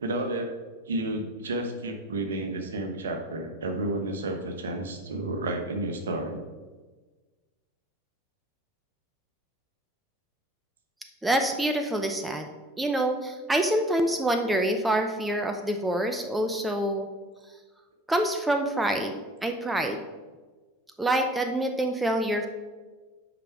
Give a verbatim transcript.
Without it, you just keep reading the same chapter. Everyone deserves a chance to write a new story. That's beautifully said. You know, I sometimes wonder if our fear of divorce also comes from pride. I pride, like admitting failure